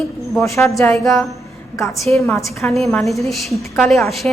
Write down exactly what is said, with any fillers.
বসার জায়গা গাছের মাঝখানে, মানে যদি শীতকালে আসেন